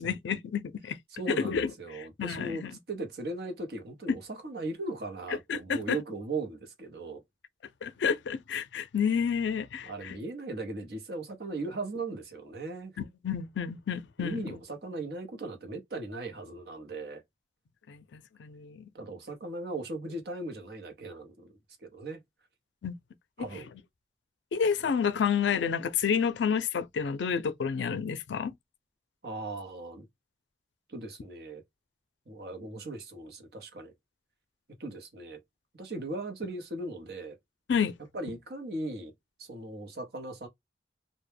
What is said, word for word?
ね。そうなんですよ。私も釣ってて釣れないとき、本当にお魚いるのかなともうよく思うんですけど、ねえ。あれ見えないだけで実際お魚いるはずなんですよね。うんうんうんうん海にお魚いないことなんてめったにないはずなんで、確かに確かに。ただお魚がお食事タイムじゃないだけなんですけどね。うん多分ヒデさんが考えるなんか釣りの楽しさっていうのはどういうところにあるんですか？あーとですね、まあ面白い質問ですね、確かに。えっとですね、私、ルアー釣りするので、はい。やっぱりいかにそのお魚さん